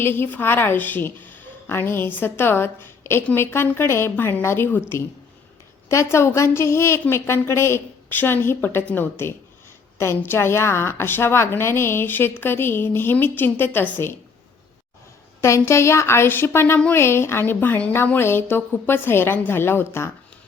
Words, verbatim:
ही फार आळशी आणि सतत एकमेकांकडे भांडणारी होती. त्या चौघांचेही एकमेकांकडे एक क्षणही पटत नव्हते. त्यांच्या या अशा वागण्याने शेतकरी नेहमीच चिंतेत असे. त्यांच्या या आळशीपणामुळे आणि भांडणामुळे तो खूपच हैराण झाला होता.